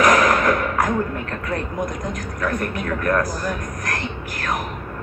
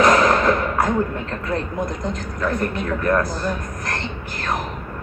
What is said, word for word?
I would make a great mother, don't you think? I think you, yes. Thank you.